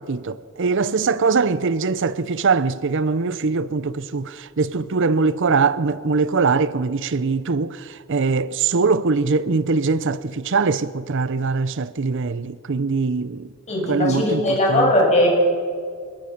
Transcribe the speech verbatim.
Capito? E la stessa cosa l'intelligenza artificiale, mi spiegava mio figlio appunto che sulle strutture molecola- mo- molecolari, come dicevi tu, eh, solo con l'ige- l'intelligenza artificiale si potrà arrivare a certi livelli, quindi Sì, ti quello è molto facilita il lavoro importante. e